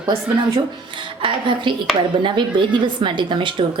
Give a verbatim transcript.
બસ બનાવજો. આ ભાખરી એકવાર બનાવી બે દિવસ માટે તમે સ્ટોર